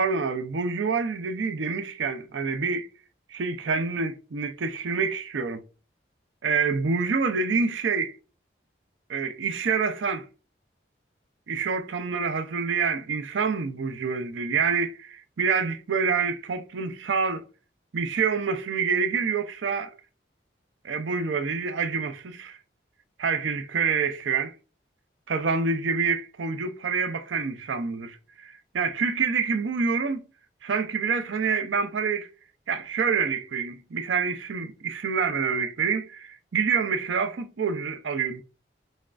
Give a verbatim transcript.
Pardon abi, burjuvazi dediği demişken hani bir şey kendime netleştirmek istiyorum. Ee, burjuva dediğin şey e, iş yaratan, iş ortamları hazırlayan insan burjuvazidir. Yani birazcık böyle hani toplumsal bir şey olması mı gerekir, yoksa e, burjuvazi acımasız, herkesi köleleştiren, kazandığı cebine koyduğu paraya bakan insan mıdır? Yani Türkiye'deki bu yorum sanki biraz hani ben parayı, ya şöyle örnek vereyim. Bir tane isim isim vermeden örnek vereyim. Gidiyor mesela futbolcu alıyor.